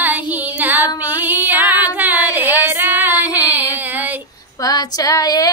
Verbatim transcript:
महीना पिया घरे रहे पछाए